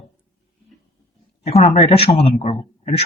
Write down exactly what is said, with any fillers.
এখন আমরা এটা সমাধান করব। এটা